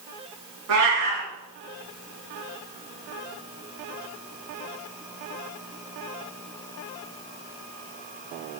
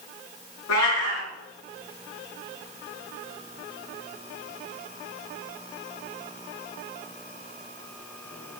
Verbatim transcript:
(no speech)